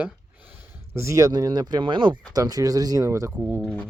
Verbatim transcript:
З'єднання непряме, ну там через резинову таку